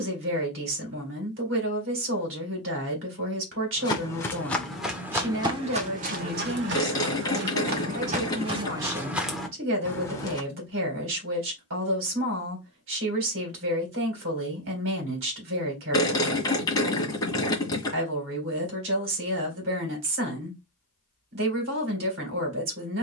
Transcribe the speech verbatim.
was a very decent woman, the widow of a soldier who died before his poor children were born. She now endeavored to maintain herself by taking in washing, together with the pay of the parish, which, although small, she received very thankfully and managed very carefully. Rivalry with or jealousy of the baronet's son. They revolve in different orbits with no